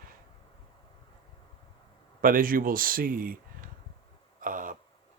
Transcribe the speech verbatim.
But as you will see, uh,